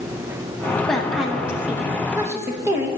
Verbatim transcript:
Well, and to see positive experience.